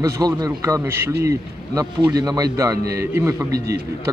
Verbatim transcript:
Мы с голыми руками шли на пули на Майдане, и мы победили.